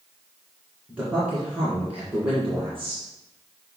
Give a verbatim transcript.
The bucket hung at the windlass.